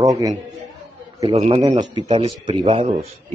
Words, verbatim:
roguen que los manden a hospitales privados.